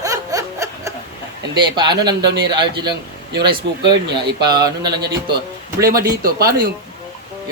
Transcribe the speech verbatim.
Hindi, paano lang daw ni R J lang yung rice cooker niya, ipaano na lang niya dito. Problema dito, paano yung